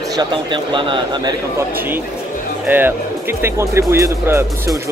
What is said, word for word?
Você já está há um tempo lá na American Top Team. É, o que, que tem contribuído para o seu jogo?